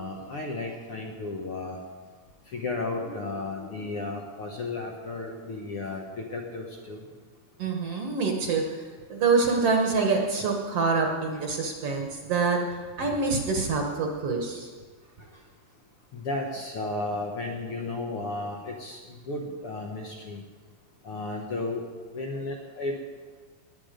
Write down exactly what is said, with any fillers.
Uh, I like trying to uh, figure out uh, the uh, puzzle after the uh, detectives too. Mm-hmm, me too. Though sometimes I get so caught up in the suspense that I miss the subtle clues. That's uh, when you know uh, it's good uh, mystery. Uh, though when it